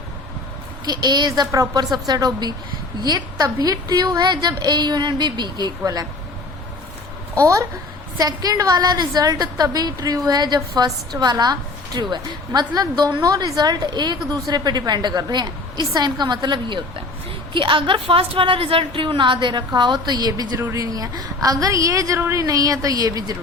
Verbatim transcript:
कि A is the proper subset of B, ये तभी ट्रू है जब A यूनियन B B के इक्वल है। और सेकंड वाला रिजल्ट तभी ट्रू है जब फर्स्ट वाला ट्रू है। मतलब दोनों रिजल्ट एक दूसरे पे डिपेंड कर रहे हैं। इस साइन का मतलब ये होता है कि अगर फर्स्ट वाला रिजल्ट ट्रू ना दे रखा हो तो ये भी जरूरी नहीं है, अगर ये जरूरी नहीं है तो ये भी जरूरी